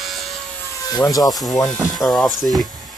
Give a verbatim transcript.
runs off of one or off the